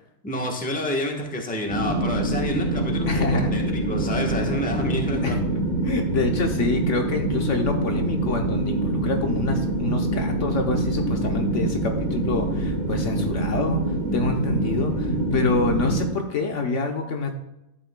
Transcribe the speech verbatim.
No, sí me lo veía mientras que desayunaba, pero a veces hay unos capítulos como tétricos, ¿sabes? A veces me da miedo. De hecho, sí, creo que incluso hay uno polémico en donde involucra como unas, unos gatos, algo así, supuestamente ese capítulo pues censurado, tengo entendido, pero no sé por qué, había algo que me